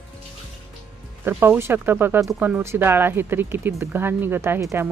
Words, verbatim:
तर पाहू शकता बघा दुकानवरची डाळ आहे तरी किती घाण निघत आहे त्यामुळे